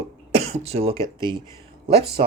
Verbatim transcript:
to look at the left side